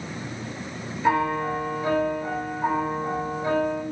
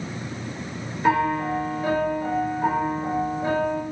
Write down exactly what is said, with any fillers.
(no speech)